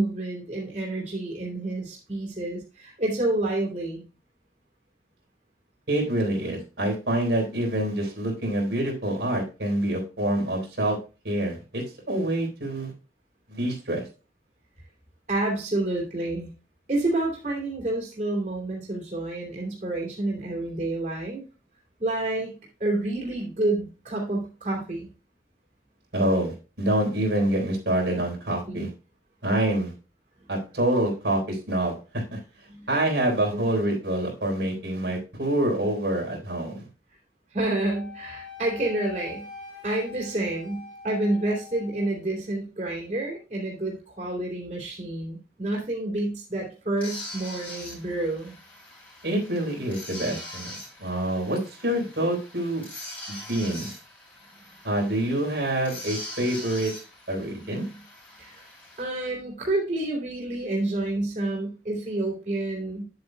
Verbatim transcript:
movement and energy in his pieces. It's so lively. It really is. I find that even just looking at beautiful art can be a form of self care. It's a way to de stress. Absolutely. It's about finding those little moments of joy and inspiration in everyday life, like a really good cup of coffee. Oh, don't even get me started on coffee. I'm a total coffee snob. I have a whole ritual for making my pour over at home. I can relate. I'm the same. I've invested in a decent grinder and a good quality machine. Nothing beats that first morning brew. It really is the best, you know. Uh, what's your go-to bean? Uh, do you have a favorite origin? I'm currently really enjoying some Ethiopian